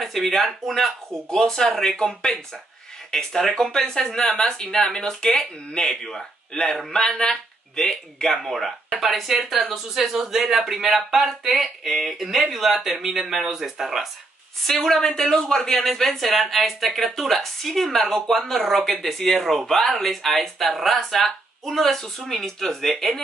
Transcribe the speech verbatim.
recibirán una jugosa recompensa. Esta recompensa es nada más y nada menos que Nebula, la hermana de Gamora. Al parecer, tras los sucesos de la primera parte, eh, Nebula termina en manos de esta raza. Seguramente los guardianes vencerán a esta criatura. Sin embargo, cuando Rocket decide robarles a esta raza uno de sus suministros de energía,